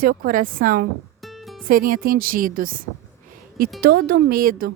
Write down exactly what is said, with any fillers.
seu coração serem atendidos e todo medo